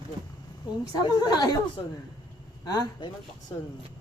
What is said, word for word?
Kung sama nga kayo. Ha? Diamond Paxson.